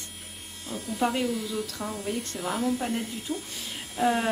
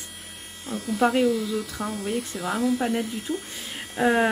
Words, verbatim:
euh, comparé aux autres, hein. Vous voyez que c'est vraiment pas net du tout. Euh,